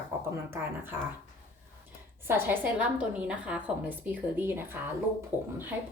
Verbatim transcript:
ออกกำลังกายนะคะสาใช้เซรั่มตัวนี้นะคะของ Nestle Curly นะคะลูบผมให้